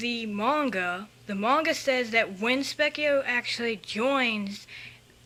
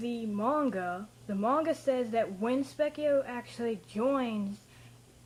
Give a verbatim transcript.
the manga, the manga says that when Spekkio actually joins